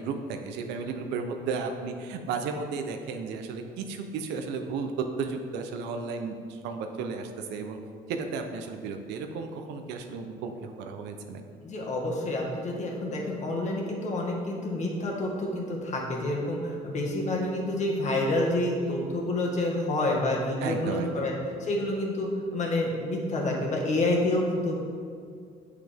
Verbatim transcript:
Group থাকে সেই family গ্রুপের মধ্যে আপনি মাঝে মধ্যেই দেখেন যে আসলে কিছু, কিছু আসলে ভুল তথ্যযুক্ত আসলে অনলাইন সংবাদ চলে আসতেছে এবং সেটাতে আপনি আসলে বিরক্ত। এরকম কখনো কি আসলে মুখোমুখি করা হয়েছে নাকি? জি, অবশ্যই। আপনি যদি এখন দেখেন অনলাইনে কিন্তু অনেক কিন্তু মিথ্যা তথ্য কিন্তু থাকে। যেরকম বেশিরভাগই কিন্তু যে ভাইরাল যে তথ্যগুলো যে হয় বা ভিডিওগুলো একদম, যে একদম। করে সেগুলো কিন্তু মানে মিথ্যা থাকে বা এআই দিয়েও কিন্তু